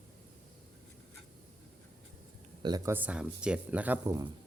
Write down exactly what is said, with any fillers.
แล้วก็สามเจ็ดนะครับผม